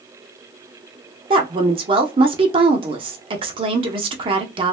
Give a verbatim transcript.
"That woman's wealth must be boundless," exclaimed aristocratic Dou